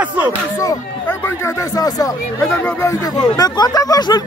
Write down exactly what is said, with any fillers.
Everybody can dance salsa. Mais quand t'as joué